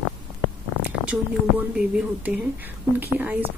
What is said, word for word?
जो newborn baby होते हैं उनकी आईज